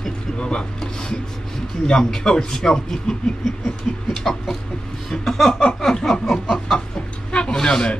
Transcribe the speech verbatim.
봐봐. 냠겨우렴. 뭐냐 내.